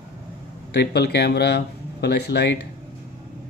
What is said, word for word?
triple camera flashlight,